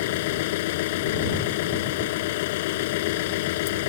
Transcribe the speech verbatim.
(no speech)